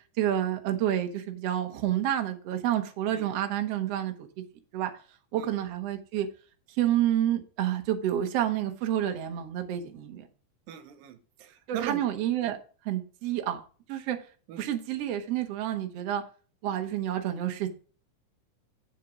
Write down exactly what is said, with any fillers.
这个呃，对，就是比较宏大的歌，像除了这种《阿甘正传》的主题曲之外，我可嗯。能还会去听啊，就比如像那个《复仇者联盟》的背景音乐。嗯嗯嗯，就是那么你它那种音乐很激昂，就是不嗯。是激烈，是那种让你觉得，哇，就是你要拯救世